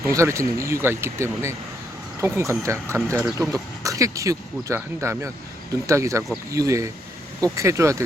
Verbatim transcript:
농사를 짓는 이유가 있기 때문에 통콩 감자, 감자를 좀 더 크게 키우고자 한다면 눈따기 작업 이후에 꼭 해줘야 될